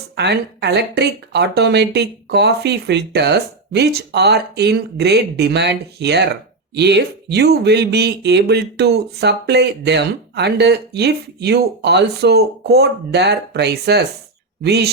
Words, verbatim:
and electric automatic coffee filters which are in great demand here. If you will be able to supply them and if you also quote their prices, we